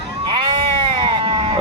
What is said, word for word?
(no speech)